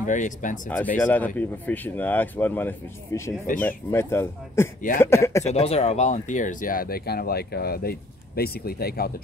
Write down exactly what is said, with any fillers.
Very expensive. I to see a lot of people fishing. I asked one man if he's fishing for Fish? me metal. Yeah, yeah. So those are our volunteers. Yeah, they kind of like uh, they basically take out the